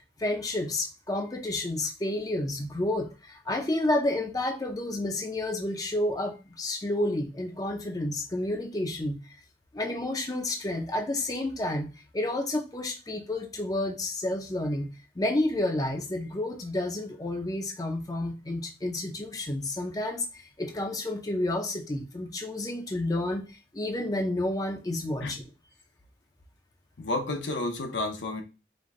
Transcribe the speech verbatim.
Friendships, competitions, failures, growth. I feel that the impact of those missing years will show up slowly in confidence, communication, and emotional strength. At the same time, it also pushed people towards self learning. Many realize that growth doesn't always come from in- institutions. Sometimes it comes from curiosity, from choosing to learn even when no one is watching. Work culture also transformed